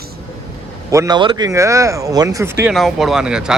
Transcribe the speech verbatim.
One ஹவருக்கு இங்கே one fifty என்னவோ போடுவானுங்க.